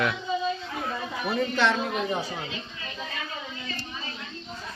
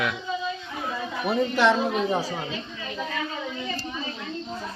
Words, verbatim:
पनीर तार्ने गइरहेछौँ हामी।